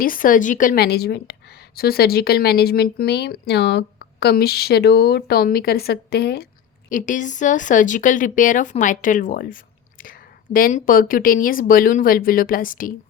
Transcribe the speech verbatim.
Is surgical management. So surgical management में कमिशरोटॉमी कर सकते हैं। It is surgical repair of mitral valve. Then percutaneous balloon वल्वुलोप्लास्टी,